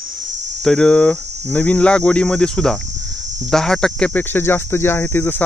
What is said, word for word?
तर नवीन लागवडीमध्ये सुद्धा दहा टक्क्यापेक्षा जास्त जे आहे ते जसं